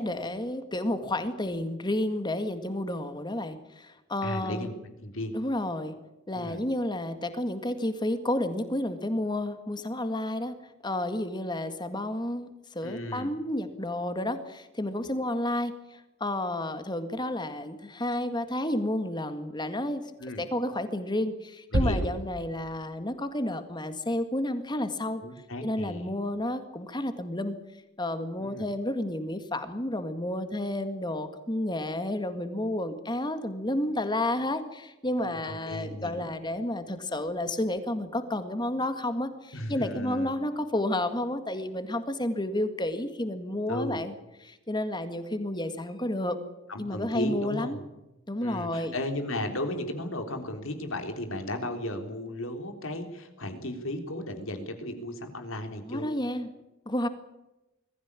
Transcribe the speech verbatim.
Để, kiểu, một khoản tiền riêng để dành cho mua đồ đó bạn. À, Ờ, để dành khoản tiền riêng. đúng rồi, là Ừm. giống như là tại có những cái chi phí cố định nhất quyết là mình phải mua mua sắm online đó. Ờ, ví dụ như là xà bông, sữa Ừm. tắm, giặt đồ đồ đó, thì mình cũng sẽ mua online. Ờ, thường cái đó là hai ba tháng thì mua một lần là nó s sẽ Ừm. có một cái khoản tiền riêng. Nhưng mà dạo này là nó có cái đợt mà sale cuối năm khá là sâu, Chính xác cho nên là nè. mua nó cũng khá là tùm lum. Ờ, mình mua Ừm. thêm rất là nhiều mỹ phẩm, rồi mình mua thêm đồ công nghệ, rồi mình mua quần áo tùm lum tà la hết. Nhưng Ừm, ô mà, gọi kê. là, để mà thực sự là suy nghĩ coi mình có cần cái món đó không á, với lại cái món đó nó có phù hợp hông á, tại vì mình hông có xem review kỹ khi mình mua á Ừ. bạn, cho nên là nhiều khi mua về xài hông có được, Hông nhưng mà cứ cần hay thiết, mua đúng lắm. hông? Đúng Ừm, rồi. ê, nhưng mà đối với những cái món đồ không cần thiết như vậy thì bạn đã bao giờ mua lố cái khoản chi phí cố định dành cho cái việc mua sắm online này Có chưa? đó nha. Wow!